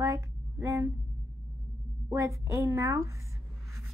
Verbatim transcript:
like them with a mouse?